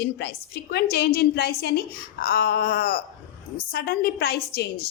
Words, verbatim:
In price. Frequent change in price यानी suddenly price change